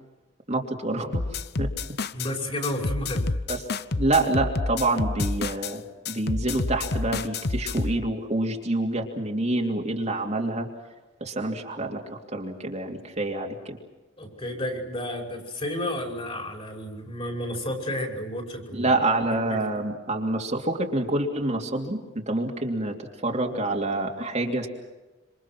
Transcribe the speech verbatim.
نطت وراه. بس كده هو فيلم خير. بس لا لا طبعا بي بينزلوا تحت بقى بيكتشفوا ايه الوحوش دي وجت منين وايه اللي عملها. بس انا مش هحرق لك اكتر من كده يعني، كفايه عليك كده. اوكي، ده ده ده في السينما ولا على المنصات شاهد او واتشت لا على ولا؟ على المنصه، فكك من كل المنصات دي. انت ممكن تتفرج على حاجه